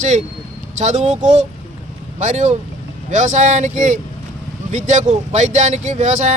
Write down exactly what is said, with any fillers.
చదువుకు మరియు వ్యవసాయానికి, విద్యకు, వైద్యానికి, వ్యవసాయానికి